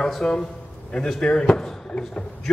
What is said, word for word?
Some, and this bearing is, is